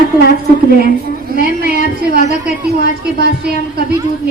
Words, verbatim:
Class शुक्रिया। Ma'am मैं आपसे वादा करती हूँ आज के बाद से हम कभी झूठ